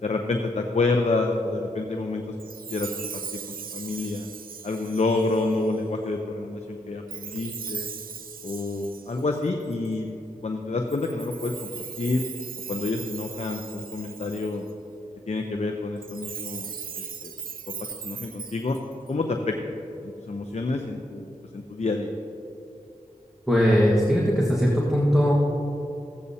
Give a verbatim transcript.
De repente te acuerdas, de repente hay momentos que quisieras compartir con tu familia, algún logro, un nuevo lenguaje de programación que aprendiste, o algo así, y cuando te das cuenta que no lo puedes compartir, o cuando ellos se enojan por un comentario que tiene que ver con esto mismo, este, tus papás que se enojen contigo, ¿cómo te afecta en tus emociones y en tu, pues, en tu día a día? Pues fíjate que hasta cierto punto